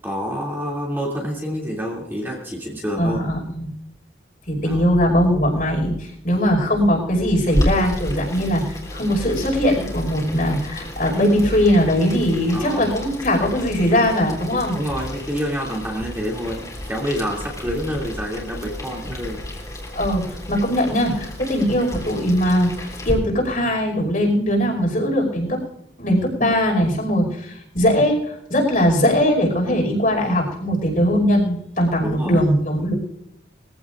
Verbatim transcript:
có mâu thuẫn hay xích mích gì đâu, ý là chỉ chuyện trường thôi. Ờ, thì tình yêu Đó. gà bông của bọn mày, nếu mà không có cái gì xảy ra kiểu dạng như là không có sự xuất hiện của một à, à, baby tree nào đấy thì chắc là cũng chả có cái gì xảy ra cả, đúng không? Đúng rồi, những cái yêu nhau thẳng thắn như thế thôi. Kéo bây giờ sắp cưới nơi bây giờ em đã mấy con thôi. Ờ, mà công nhận nha, cái tình yêu của tụi mà yêu từ cấp hai đổ lên, đứa nào mà giữ được đến cấp đến cấp ba này, xong rồi dễ, rất là dễ để có thể đi qua đại học, một tiến tới hôn nhân, tăng tăng Đúng một rồi. đường, đúng không?